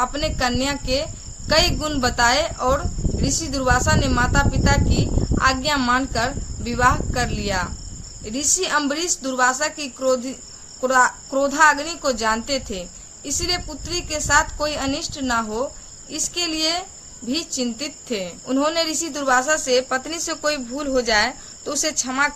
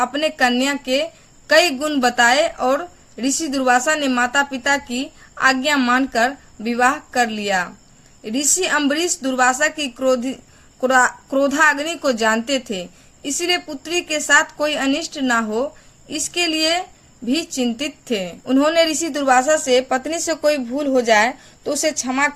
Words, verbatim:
अपने कन्या के कई गुण बताए और ऋषि दुर्वासा ने माता पिता की आज्ञा मानकर विवाह कर लिया। ऋषि अम्बरीश दुर्वासा की क्रोधी क्रोधाग्नि को जानते थे, इसलिए पुत्री के साथ कोई अनिष्ट न हो इसके लिए भी चिंतित थे। उन्होंने ऋषि दुर्वासा से पत्नी से कोई भूल हो जाए तो उसे क्षमा